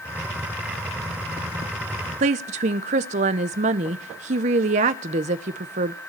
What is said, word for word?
Placed between Crystal and his money, he really acted as if he preferred